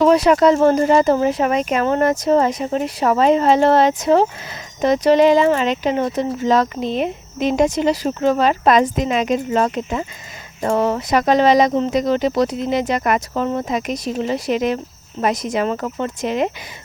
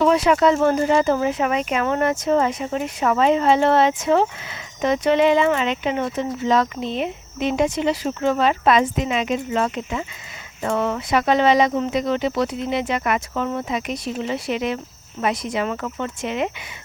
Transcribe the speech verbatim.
শুভ সকাল বন্ধুরা, তোমরা সবাই কেমন আছো? আশা করি সবাই ভালো আছো। তো চলে এলাম আরেকটা নতুন ব্লগ নিয়ে। দিনটা ছিল শুক্রবার, পাঁচ দিন আগের ব্লগ এটা। তো সকালবেলা ঘুম থেকে উঠে প্রতিদিনের যা কাজকর্ম থাকে সেগুলো সেরে বাসি জামা কাপড় ছেড়ে